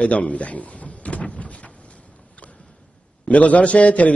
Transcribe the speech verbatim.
ادامه میدهیم. به گزارش تلویزیون